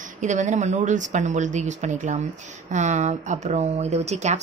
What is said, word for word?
இதை வந்து நம்ம நூடுல்ஸ் பண்ணும்பொழுது யூஸ் பண்ணிக்கலாம். அப்புறம் இதை வச்சு கேப்ஸ்